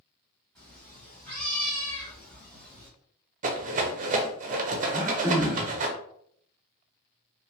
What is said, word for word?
(no speech)